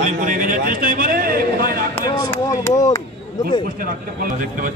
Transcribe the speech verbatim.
দেখতে